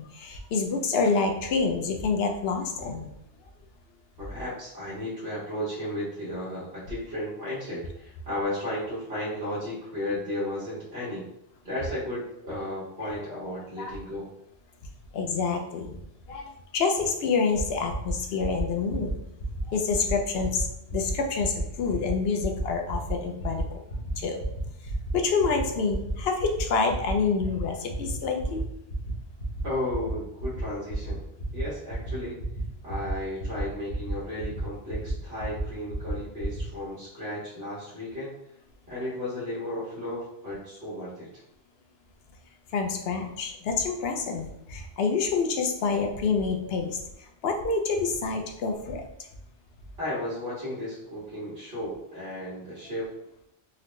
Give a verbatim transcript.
His books are like dreams you can get lost in. Perhaps I need to approach him with uh, a different mindset. I was trying to find logic where there wasn't any. That's a good uh, point about letting go. Exactly. Just experience the atmosphere and the mood. His descriptions descriptions of food and music are often incredible too. Which reminds me, have you tried any new recipes lately? Oh, good transition. Yes, actually, I tried making a really complex Thai green curry paste from scratch last weekend, and it was a labor of love, but so worth it. From scratch. That's impressive. I usually just buy a pre-made paste. What made you decide to go for it? I was watching this cooking show, and the chef